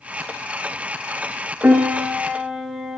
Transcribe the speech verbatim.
(no speech)